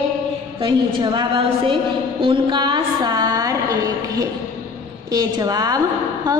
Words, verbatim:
तो અહીં જવાબ આવશે ઉનકા સાર એક હે, એ જવાબ